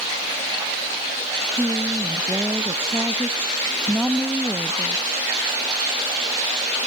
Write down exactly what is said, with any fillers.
Here and there the tragic, non-renewable.